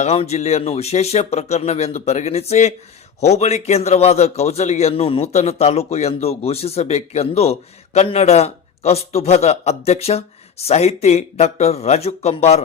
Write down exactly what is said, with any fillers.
ಬೆಳಗಾವಿ ಜಿಲ್ಲೆಯನ್ನು ವಿಶೇಷ ಪ್ರಕರಣವೆಂದು ಪರಿಗಣಿಸಿ ಹೋಬಳಿ ಕೇಂದ್ರವಾದ ಕೌಜಲಗಿಯನ್ನು ನೂತನ ತಾಲೂಕು ಎಂದು ಘೋಷಿಸಬೇಕೆಂದು ಕನ್ನಡ ಕೌಸ್ತುಭದ ಅಧ್ಯಕ್ಷ ಸಾಹಿತಿ ಡಾಕ್ಟರ್ ರಾಜು ಕಂಬಾರ್